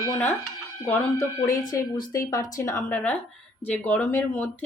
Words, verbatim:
না, গরম তো পড়েছে, বুঝতেই পারছেন আপনারা যে গরমের মধ্যে